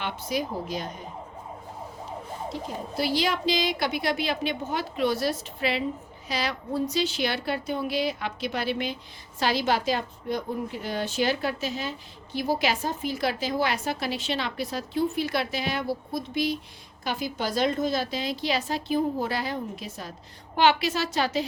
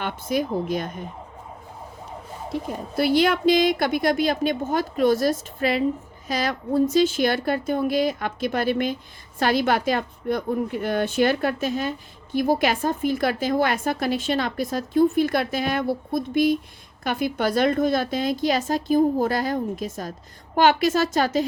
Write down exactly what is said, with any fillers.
आपसे हो गया है, ठीक है। तो ये आपने कभी कभी अपने बहुत क्लोजेस्ट फ्रेंड हैं उनसे शेयर करते होंगे, आपके बारे में सारी बातें आप उन शेयर करते हैं कि वो कैसा फ़ील करते हैं, वो ऐसा कनेक्शन आपके साथ क्यों फ़ील करते हैं। वो खुद भी काफ़ी पजल्ड हो जाते हैं कि ऐसा क्यों हो रहा है उनके साथ। वो आपके साथ चाहते हैं